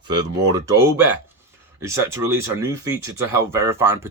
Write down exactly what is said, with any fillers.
Furthermore, Adobe is set to release a new feature to help verify and